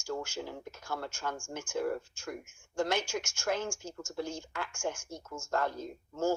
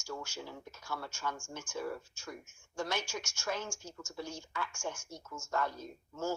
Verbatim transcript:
distortion and become a transmitter of truth. The Matrix trains people to believe access equals value. More